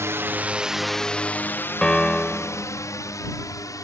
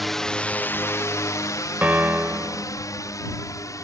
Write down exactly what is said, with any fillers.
(no speech)